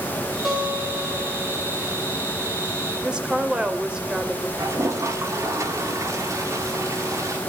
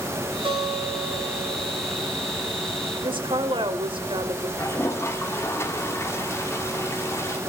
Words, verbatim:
Miss Carlisle was found at the